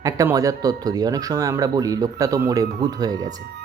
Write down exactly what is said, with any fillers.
একটা মজার তথ্য দিই, অনেক সময় আমরা বলি লোকটা তো মরে ভূত হয়ে গেছে।